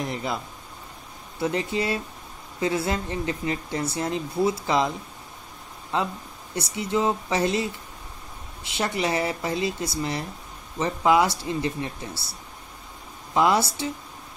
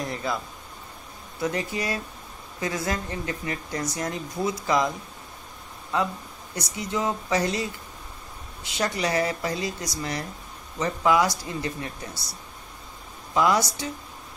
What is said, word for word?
रहेगा। तो देखिए प्रेजेंट इंडेफिनिट टेंस यानी भूतकाल, अब इसकी जो पहली शक्ल है, पहली किस्म है, वह पास्ट इंडेफिनिट टेंस। पास्ट